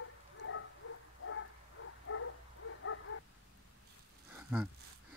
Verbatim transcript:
(no speech)